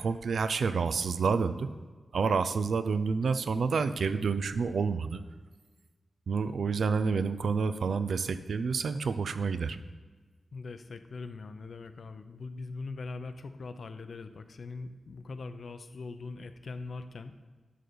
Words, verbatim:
komple her şey rahatsızlığa döndü. Ama rahatsızlığa döndüğünden sonra da geri dönüşümü olmadı. O yüzden hani benim konuda falan destekleyebilirsen çok hoşuma gider. Desteklerim ya, ne demek abi. Bu, biz bunu beraber çok rahat hallederiz. Bak senin bu kadar rahatsız olduğun etken varken